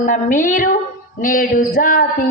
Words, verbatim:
మీరు నేడు జాతి